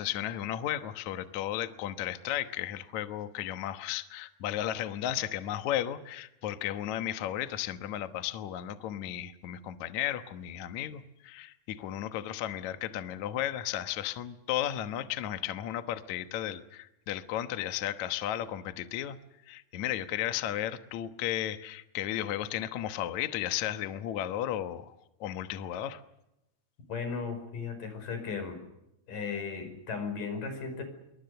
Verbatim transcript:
de unos juegos, sobre todo de Counter-Strike, que es el juego que yo más, valga la redundancia, que más juego, porque es uno de mis favoritos. Siempre me la paso jugando con mi- con mis compañeros, con mis amigos y con uno que otro familiar que también lo juega. O sea, eso son todas las noches, nos echamos una partidita del, del Counter, ya sea casual o competitiva. Y mira, yo quería saber tú qué, qué videojuegos tienes como favorito, ya seas de un jugador o, o multijugador. Bueno, fíjate, José, que eh, también reciente.